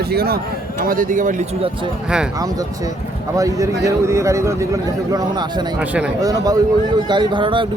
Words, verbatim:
সেখানে আমাদের দিকে আবার লিচু যাচ্ছে, হ্যাঁ আম যাচ্ছে, আবার ঈদের ঈদের ওইদিকে গাড়িগুলো যেগুলো সেগুলো এখন আসে নাই আসে নাই ওই জন্য ওই গাড়ি ভাড়াটা